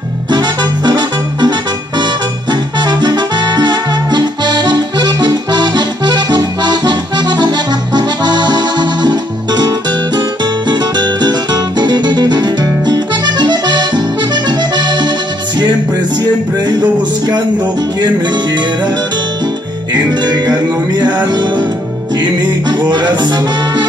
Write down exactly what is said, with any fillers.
Siempre, siempre he ido buscando quien me quiera, entregando mi alma y mi corazón.